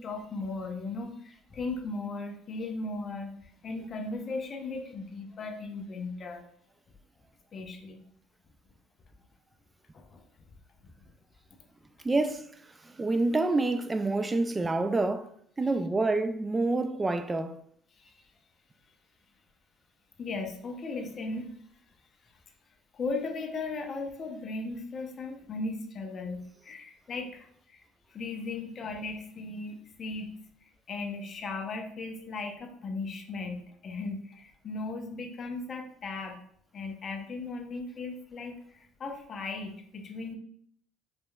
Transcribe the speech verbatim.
talk more, you know, think more, feel more, and conversation hit deeper in winter, especially. Yes, winter makes emotions louder and the world more quieter. Yes, okay, listen. Cold weather also brings uh, some funny struggles, like freezing toilet se- seats and shower feels like a punishment, and nose becomes a tab, and every morning feels like a fight between